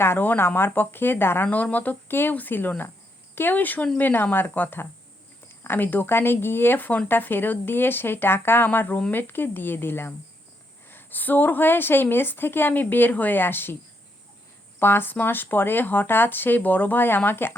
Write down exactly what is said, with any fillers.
কারণ আমার পক্ষে দাঁড়ানোর মতো কেউ ছিল না, কেউই শুনবে না আমার কথা। আমি দোকানে গিয়ে ফোনটা ফেরত দিয়ে সেই টাকা আমার রুমমেটকে দিয়ে দিলাম। চোর হয়ে সেই মেস থেকে আমি বের হয়ে আসি। পাঁচ মাস পরে হঠাৎ সেই বড় ভাই আমাকে